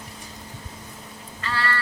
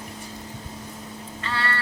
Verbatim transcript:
Uh,